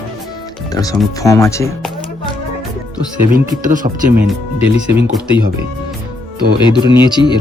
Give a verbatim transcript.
তার সঙ্গে ফর্ম আছে। তো শেভিং কিটটা তো সবচেয়ে মেন, ডেলি শেভিং করতেই হবে, তো এই দুটো নিয়েছি।